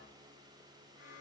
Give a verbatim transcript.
(no speech)